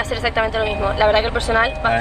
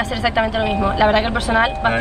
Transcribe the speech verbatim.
hacer exactamente lo mismo. La verdad que el personal va